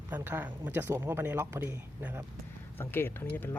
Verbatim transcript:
ด้านข้างมันจะสวมเข้าไปในล็อกพอดีนะครับสังเกตตรงนี้เป็น